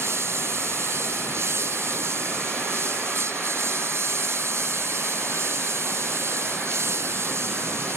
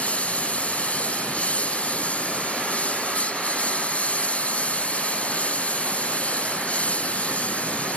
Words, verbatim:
(no speech)